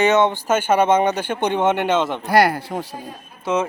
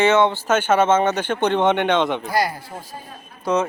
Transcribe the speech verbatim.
এই অবস্থায় সারা বাংলাদেশে পরিবহনে নেওয়া যাবে? হ্যাঁ হ্যাঁ, সমস্যা নেই। তো